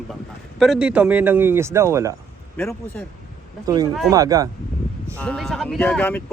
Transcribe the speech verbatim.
bangka. Pero dito may nangingisda o wala? Meron po sir. Tuwing umaga. Ah, Doon sa kabila. Gagamit po